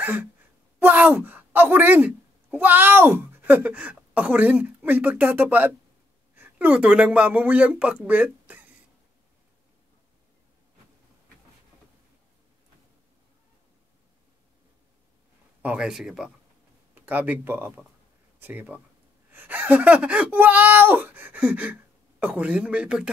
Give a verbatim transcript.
Wow! Ako rin! Wow! Ako rin, may pagtatapat. Luto ng mama mo yung pakbet. Okay, sige po. Kabig po, opo. Sige po. Wow! Ako rin, may pagtatapat.